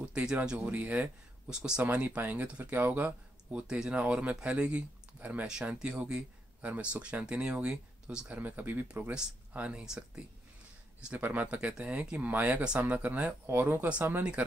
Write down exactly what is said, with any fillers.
उत्तेजना जो हो रही है उसको समा नहीं पाएंगे तो फिर क्या होगा, वो उत्तेजना और में फैलेगी, घर में अशांति होगी, घर में सुख शांति नहीं होगी, तो उस घर में कभी भी प्रोग्रेस आ नहीं सकती। इसलिए परमात्मा कहते हैं कि माया का सामना करना है, औरों का सामना नहीं करना।